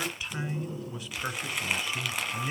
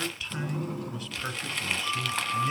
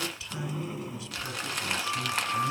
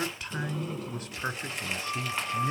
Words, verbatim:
Timing was perfect and